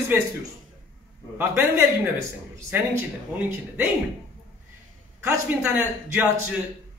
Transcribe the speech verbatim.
biz besliyoruz. Evet. Bak benim vergimle besleniyor. Seninki de, onunki de değil mi? Kaç bin tane cihatçı